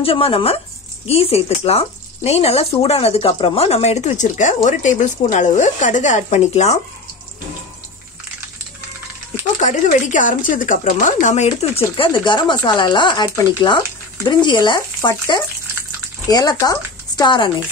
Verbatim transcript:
கொஞ்சமா நம்ம கீ சேர்த்துக்கலாம். நெய் நல்லா சூடானதுக்கு அப்புறமா நம்ம எடுத்து வச்சிருக்க ஒரு டேபிள் ஸ்பூன் அளவு கடுகு ஆட் பண்ணிக்கலாம். இப்போ கடுகு வெடிக்க ஆரம்பிச்சதுக்கு அப்புறமா நம்ம எடுத்து வச்சிருக்க அந்த கரம் மசாலா எல்லாம் ஆட் பண்ணிக்கலாம். பிரிஞ்சி இலை, பட்டை, ஏலக்காய், ஸ்டார் அனீஸ்.